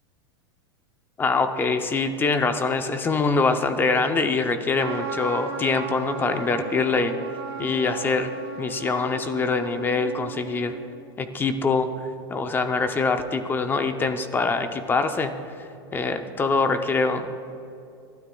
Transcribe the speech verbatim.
Ah, ok, sí, tienes razón, es, es un mundo bastante grande y requiere mucho tiempo, ¿no? Para invertirle y, y hacer misiones, subir de nivel, conseguir equipo, o sea, me refiero a artículos, ¿no? Ítems para equiparse. Eh, todo requiere